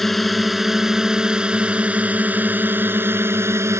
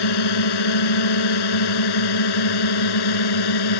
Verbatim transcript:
(no speech)